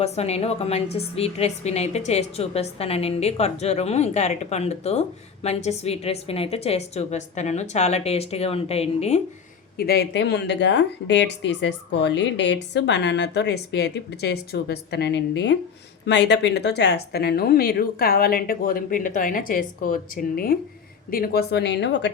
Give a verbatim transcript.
కోసం నేను ఒక మంచి స్వీట్ రెసిపీని అయితే చేసి చూపిస్తానండి. ఖర్జూరము ఇంకా అరటిపండుతో మంచి స్వీట్ రెసిపీని అయితే చేసి చూపిస్తాను. చాలా టేస్టీగా ఉంటాయండి. ఇదైతే ముందుగా డేట్స్ తీసేసుకోవాలి. డేట్స్ బనానాతో రెసిపీ అయితే ఇప్పుడు చేసి చూపిస్తానండి. మైదా పిండితో చేస్తాను. మీరు కావాలంటే గోధుమ పిండితో అయినా చేసుకోవచ్చండి. దీనికోసం నేను ఒక